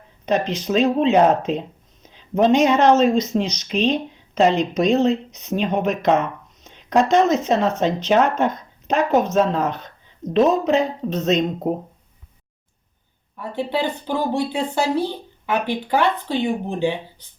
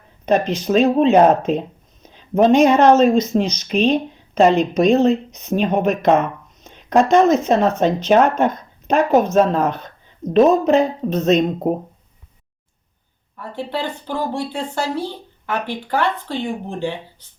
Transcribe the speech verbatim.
та пішли гуляти. Вони грали у сніжки та ліпили сніговика. Каталися на санчатах та ковзанах. Добре взимку. А тепер спробуйте самі, а підказкою буде